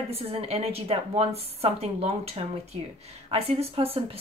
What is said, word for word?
This is an energy that wants something long-term with you. I see this person